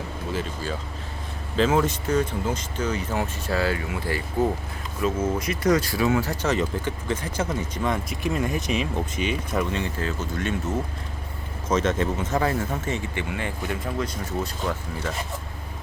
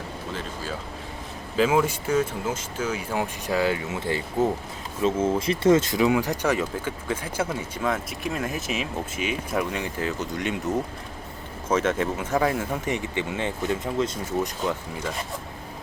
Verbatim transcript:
모델이고요. 메모리 시트, 전동 시트 이상 없이 잘 유무되어 있고, 그리고 시트 주름은 살짝 옆에 끝쪽에 살짝은 있지만 찢김이나 해짐 없이 잘 운영이 되고, 눌림도 거의 다 대부분 살아있는 상태이기 때문에 그 점 참고해 주시면 좋으실 것 같습니다.